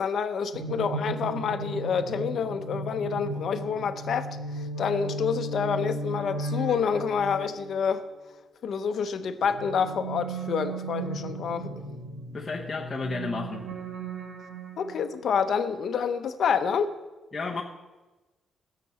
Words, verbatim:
Dann schickt mir doch einfach mal die äh, Termine und äh, wann ihr dann euch wohl mal trefft, dann stoße ich da beim nächsten Mal dazu und dann können wir ja richtige philosophische Debatten da vor Ort führen. Da freue ich mich schon drauf. Perfekt, ja, können wir gerne machen. Okay, super. Dann, dann bis bald, ne? Ja, mach.